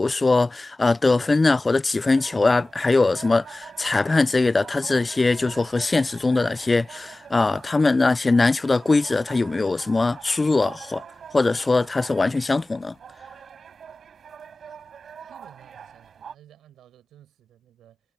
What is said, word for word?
如说呃得分啊或者几分球啊，还有什么裁判之类的，它这些就是说和现实中的那些啊、他们那些篮球的规则，它有没有什么出入啊，或或者说它是完全相同的？基本上是相同的，它是按照这个真实的那个